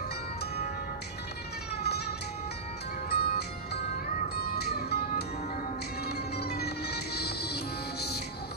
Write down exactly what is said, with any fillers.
(no speech)